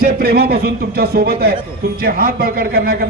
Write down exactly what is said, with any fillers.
प्रेमापासून तुमच्या सोबत आहे, तुमचे हात बळकट करण्याकरता